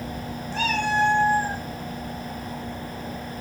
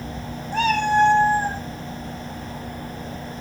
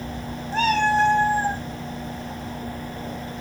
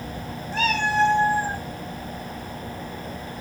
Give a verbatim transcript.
(no speech)